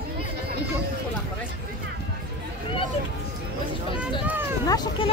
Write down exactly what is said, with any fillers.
Nasze